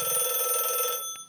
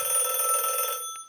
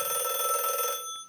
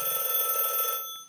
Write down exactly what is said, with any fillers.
(no speech)